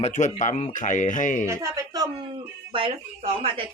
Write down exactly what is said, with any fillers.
มาช่วยปั๊มไข่ให้แต่ถ้าไปต้มใบละสองบาท